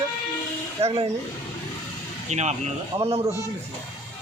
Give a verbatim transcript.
এক লাইনে। কি নাম আপনার? আমার নাম রফিকুল ইসলাম।